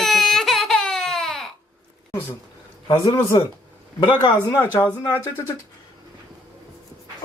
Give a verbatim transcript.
mısın? Hazır mısın? Bırak ağzını aç, ağzını aç, aç, aç.